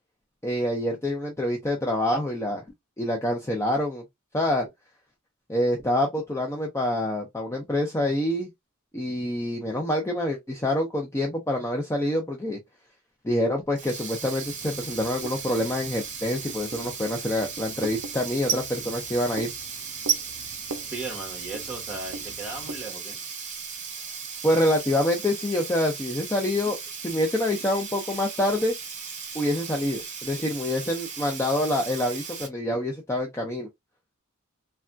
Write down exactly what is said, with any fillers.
Eh, ayer tenía una entrevista de trabajo y la, y la cancelaron. O sea, eh, estaba postulándome para una empresa ahí y menos mal que me avisaron con tiempo para no haber salido porque dijeron pues que supuestamente se presentaron algunos problemas en gerencia y por eso no nos pueden hacer la, la entrevista a mí y a otras personas que iban a ir. Sí, hermano, y eso, o sea, y te quedaba muy lejos, ¿qué? Pues relativamente sí, o sea, si hubiese salido, si me hubiesen avisado un poco más tarde, hubiese salido. Es decir, me hubiesen mandado la- el aviso cuando ya hubiese estado en camino.